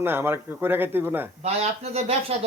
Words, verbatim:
না আমার করে খাইতে না ভাই আপনি যে ব্যবসা